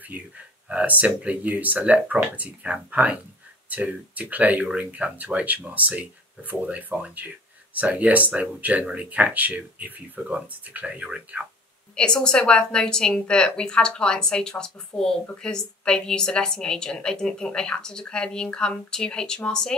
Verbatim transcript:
if you uh, simply use the Let Property campaign to declare your income to H M R C before they find you. So yes, they will generally catch you if you've forgotten to declare your income. It's also worth noting that we've had clients say to us before, because they've used a letting agent, they didn't think they had to declare the income to H M R C.